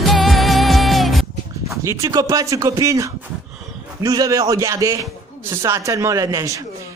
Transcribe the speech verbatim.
Les petits copains et petites copines, nous avez regardé, ce sera tellement la neige.